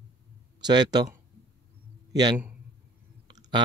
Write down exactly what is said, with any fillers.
So ito, yan.